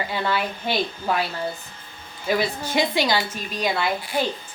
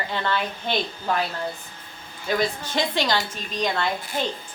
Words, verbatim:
And I hate llamas. There was kissing on T V, and I hate